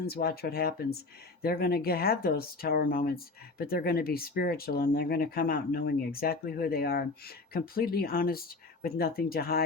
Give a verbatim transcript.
watch what happens. They're going to have those tower moments, but they're going to be spiritual, and they're going to come out knowing exactly who they are, completely honest with nothing to hide.